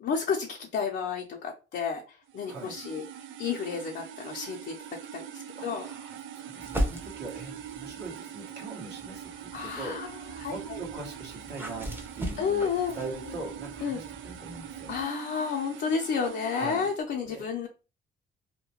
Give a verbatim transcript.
もう少し聞きたい場合とかって、何はい。もしいいフレーズがあったら教えていただきたいんですけど。ああ、その時は、え、面白いですね。興味を示すっていうことと、もっと詳しく知りたいなっていうのを伝えると、なんか話してくれると思うんですよ。ああ、ほんとですよはい。ね。特に自分の